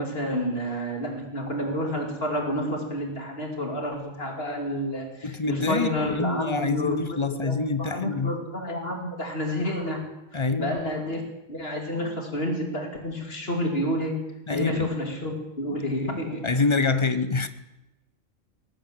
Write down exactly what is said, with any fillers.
مثلا آه، لا احنا كنا بنقول هنتخرج ونخلص من الامتحانات والقرف بتاع بقى ال- كنت متضايق الفاينل يا اسطى، العمل عايزين نخلص عايزين نمتحن. هنخلص بقى يا عم، ده احنا زهقنا. ايوه. بقى لنا قد ايه في الكلية؟ عايزين نخلص وننزل بقى كده نشوف الشغل بيقول ايه. ادينا ايوه. شفنا الشغل بيقول ايه. عايزين نرجع تاني.